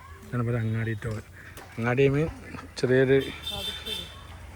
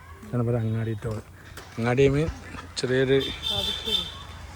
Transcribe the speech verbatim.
ഇതാണ് ഇവിടെ അങ്ങാടി ടോൾ. അങ്ങാടി ചെറിയൊരു